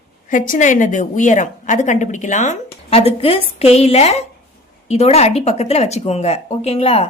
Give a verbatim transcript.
ஹெச்னா என்னது? உயரம். அது கண்டுபிடிக்கலாம். அதுக்கு ஸ்கேல இதோட அடி பக்கத்துல வச்சுக்கோங்க. ஓகேங்களா?